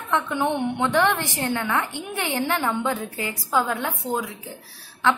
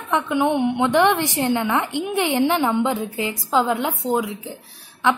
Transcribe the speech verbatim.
பார்க்கணும். முதல் விஷயம் என்னன்னா, இங்க என்ன நம்பர் இருக்கு? எக்ஸ் பவர்ல ஃபோர் இருக்கு.